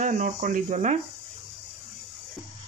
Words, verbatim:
ನೋಡ್ಕೊಂಡಿದ್ವಲ್ಲ